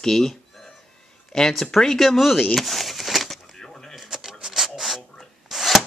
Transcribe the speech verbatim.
and it's a pretty good movie.